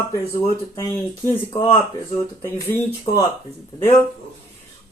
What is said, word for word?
cópias, o outro tem quinze cópias, o outro tem vinte cópias, entendeu?